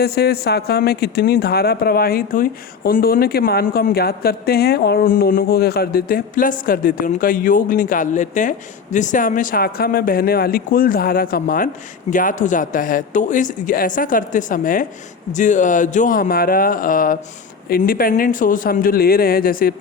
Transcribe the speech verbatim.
से शाखा में कितनी धारा प्रवाहित हुई, उन दोनों के मान को हम ज्ञात करते हैं और उन दोनों को क्या कर देते हैं, प्लस कर देते हैं, उनका योग निकाल लेते हैं, जिससे हमें शाखा में बहने वाली कुल धारा का मान ज्ञात हो जाता है। तो इस ऐसा करते समय जो हमारा इंडिपेंडेंट सोर्स हम जो ले रहे हैं, जैसे